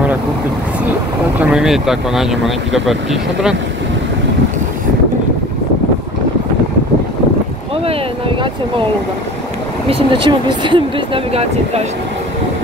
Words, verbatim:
Dobre, kúpiť, začneme vidieť, ako nájdeme nejaký dobrý t-shirt. Ova je navigacija malo luga. Mislim da ćemo bez, bez navigacije tražiti.